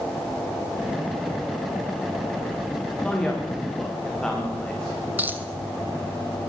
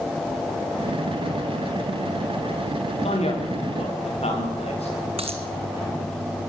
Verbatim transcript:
Oh, yeah. Um,